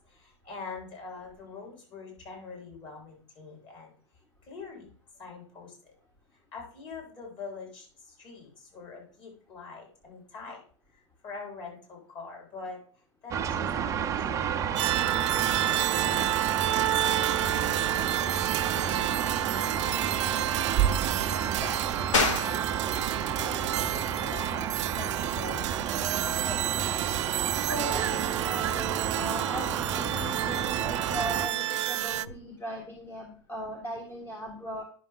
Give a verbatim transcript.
And uh, the roads were generally well maintained and clearly signposted. A few of the village streets were a bit light, I mean tight for a rental car, but that's just the nature of the beast. So, uh, as we discussed about the driving ab- uh, diving abroad